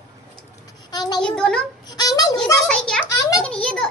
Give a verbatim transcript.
and मैं ये दोनों एंड मैं लूजर सही किया, लेकिन ये दो